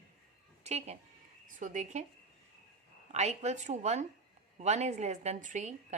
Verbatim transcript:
ठीक है। सो देखें I equals to one, one is less than three,